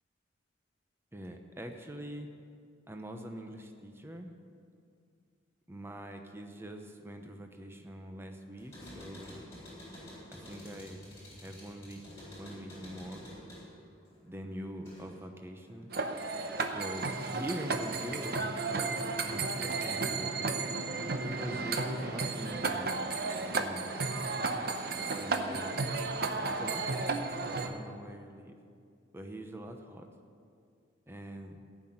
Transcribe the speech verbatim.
Yeah, actually, I'm also an English teacher. My kids just went through vacation last week, so I think I have one week, one week more than you of vacation. So here in Brazil, in Brazil, it's not usual. So it's a lot hot. I don't know where you live, but here is a lot hot. And